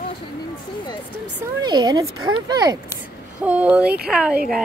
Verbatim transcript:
Gosh, I didn't see it. I'm sorry, and it's perfect. Holy cow, you guys.